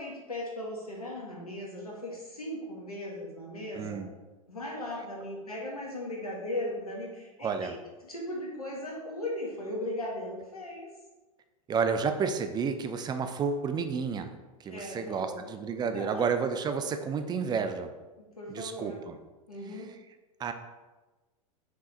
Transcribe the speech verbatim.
que pede pra você: "Vai lá na mesa", já foi cinco vezes na mesa, Hum. "Vai lá pra mim, pega mais um brigadeiro pra mim", e Olha esse tipo de coisa une, foi o brigadeiro que fez. e olha, eu já percebi que você é uma formiguinha, que É, você gosta de brigadeiro. Agora eu vou deixar você com muita inveja, Por favor. desculpa. Uhum. A